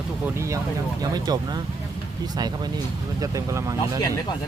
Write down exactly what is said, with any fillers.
ทุกคนนี่ยังยังไม่จบนะที่ใส่เข้าไปนี่มันจะเต็มกระมังแล้วนี่